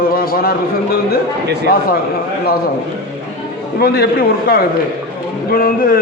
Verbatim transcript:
பதினாறு சென்ட்லேருந்து லாஸ் ஆகும் லாஸ் ஆகும் இப்போ வந்து எப்படி ஒர்க் ஆகுது இப்போ வந்து